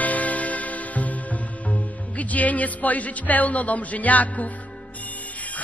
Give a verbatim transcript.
Gdzie nie spojrzeć pełno domrzyniaków,